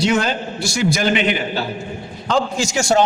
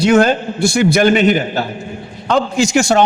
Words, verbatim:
जीव है जो सिर्फ जल में ही रहता है। अब इसके